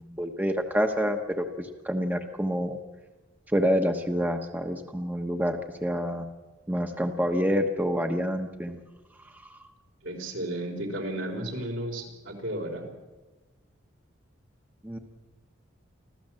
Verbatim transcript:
volver a casa, pero pues caminar como fuera de la ciudad, ¿sabes? Como un lugar que sea más campo abierto, variante. Excelente. ¿Y caminar más o menos a qué hora?